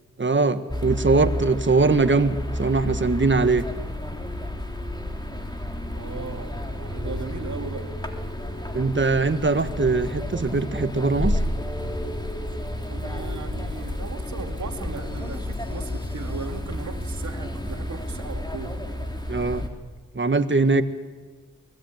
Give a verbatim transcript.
اه واتصورت اتصورنا جنبه، اتصورنا احنا ساندين عليه. ده جميل قوي بقى. انت انت رحت حته، سافرت حته بره مصر؟ بص انا في مصر، لا انا لفيت في مصر كتير قوي. انا ممكن رحت الساحل، كنت بحب اروح الساحل على طول. اه وعملت إيه هناك؟